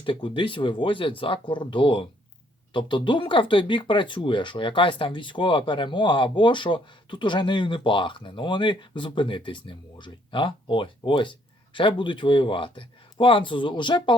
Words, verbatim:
кудись вивозять за кордон. Тобто думка в той бік працює, що якась там військова перемога або що, тут уже нею не пахне, ну вони зупинитись не можуть. А? Ось, ось, ще будуть воювати. По Ансузу вже